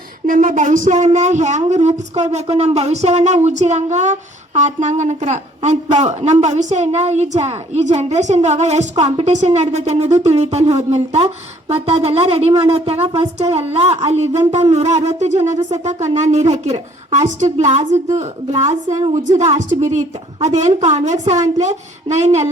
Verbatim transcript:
ನಮ್ಮ ಭವಿಷ್ಯವನ್ನ ಹೆಂಗ್ ರೂಪಿಸ್ಕೊಳ್ಬೇಕು, ನಮ್ಮ ಭವಿಷ್ಯವನ್ನ ಉಜ್ಜಿರಂಗ ಆತ್ ನಂಗೆ ಅನ್ಕ್ರ ಅಂತ ನಮ್ಮ ಭವಿಷ್ಯ ಇನ್ನ ಈ ಜ ಈ ಜನ್ರೇಷನ್ದಾಗ ಎಷ್ಟು ಕಾಂಪಿಟೇಷನ್ ನಡೆದೈತೆ ಅನ್ನೋದು ತಿಳಿತಲ್ಲಿ ಹೋದ್ಮೇಲ್ತ. ಮತ್ತು ಅದೆಲ್ಲ ರೆಡಿ ಮಾಡೋತ್ತಾಗ ಫಸ್ಟ್ ಎಲ್ಲ ಅಲ್ಲಿದ್ದಂಥ ನೂರ ಅರವತ್ತು ಜನರು ಸತ ಕಣ್ಣ ನೀರು ಹಾಕಿರ. ಅಷ್ಟು ಗ್ಲಾಸ್ದು ಗ್ಲಾಸ್ ಉಜ್ಜದ ಅಷ್ಟು ಬಿರಿ ಇತ್ತು. ಅದೇನು ಕಾನ್ವೆಕ್ಸ್ ಅಂತಲೇ ನಾ ಇನ್ನೆಲ್ಲ